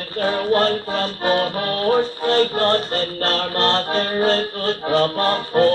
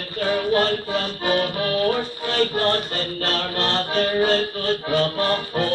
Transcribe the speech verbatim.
One from four horse, straight on, then our master a good crop of